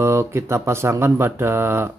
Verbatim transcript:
kita pasangkan pada